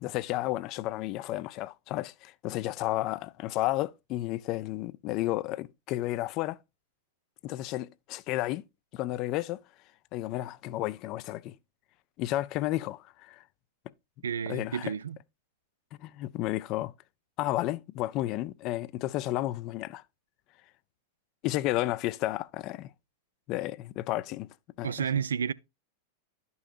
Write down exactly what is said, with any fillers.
Entonces ya, bueno, eso para mí ya fue demasiado, ¿sabes? Entonces ya estaba enfadado y dice, el- le digo eh, que iba a ir afuera. Entonces él se queda ahí y cuando regreso le digo, mira, que me voy, que no voy a estar aquí. ¿Y sabes qué me dijo? Así ¿Qué, no. qué te dijo? Me dijo, ah, vale, pues muy bien, eh, entonces hablamos mañana. Y se quedó en la fiesta eh, de, de partying. O sea, ni siquiera